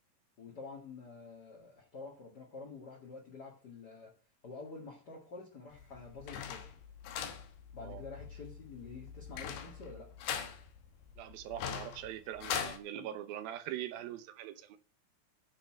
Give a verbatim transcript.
وطبعا آه، احترف وربنا كرمه وراح دلوقتي بيلعب في ال- هو اول ما احترف خالص كان راح بازل سبور، بعد كده اه راح تشيلسي. اللي تسمع عليه تشيلسي ولا لا؟ لا بصراحه ما اعرفش اي فرقه من من اللي بره دول، انا اخري الاهلي والزمالك زي ما